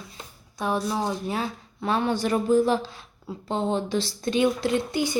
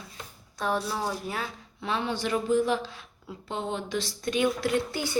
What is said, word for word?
Та одного дня мама зробила по до стріл три тисячі.